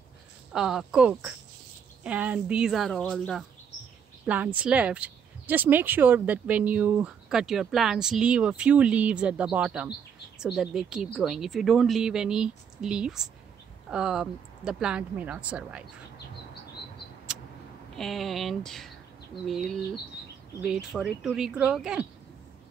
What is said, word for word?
uh, cook, and these are all the plants left. Just make sure that when you cut your plants, leave a few leaves at the bottom so that they keep growing. If you don't leave any leaves, um, the plant may not survive. And we'll wait for it to regrow again.